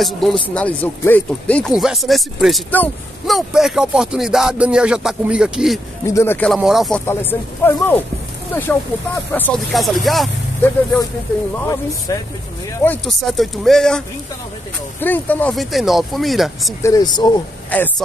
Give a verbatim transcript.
O dono sinalizou, Cleiton, tem conversa nesse preço. Então, não perca a oportunidade. Daniel já está comigo aqui, me dando aquela moral, fortalecendo. Ó, irmão, vamos deixar o contato, pessoal de casa ligar. D D D oito um nove, oito sete oito seis, trinta noventa e nove. trinta noventa e nove. Família, se interessou, é só.